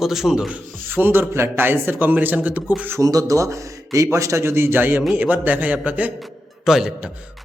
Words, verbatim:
কত সুন্দর সুন্দর ফ্ল্যাট, টাইলসের কম্বিনেশন কিন্তু খুব সুন্দর দেওয়া। এই পাশটা যদি যাই আমি, এবার দেখাই আপনাকে টয়লেটটা।